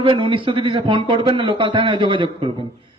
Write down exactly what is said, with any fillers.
উনিশশো তিরিশে ফোন করবেন না লোকাল থানায় যোগাযোগ করবেন।